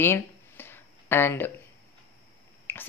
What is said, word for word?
and